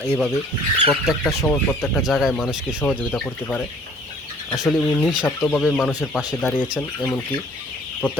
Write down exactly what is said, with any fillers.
এইভাবে প্রত্যেকটা সময় প্রত্যেকটা জায়গায় মানুষকে সহযোগিতা করতে পারে। আসলে উনি নিঃস্বার্থভাবে মানুষের পাশে দাঁড়িয়েছেন, এমনকি